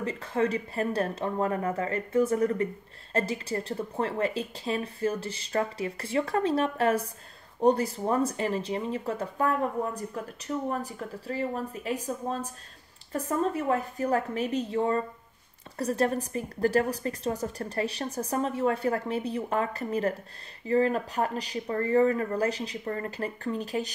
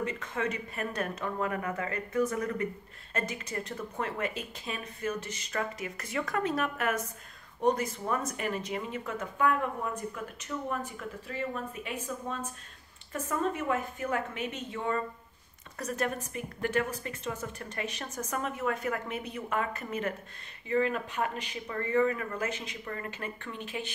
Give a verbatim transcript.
bit codependent on one another. It feels a little bit addictive to the point where it can feel destructive, because you're coming up as all this wands energy. I mean, you've got the five of wands, you've got the two of wands, you've got the three of wands, the ace of wands. For some of you, I feel like maybe you're, because the devil, speak, the devil speaks to us of temptation. So some of you, I feel like maybe you are committed. You're in a partnership, or you're in a relationship, or in a communication